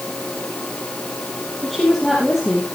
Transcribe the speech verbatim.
But she was not listening.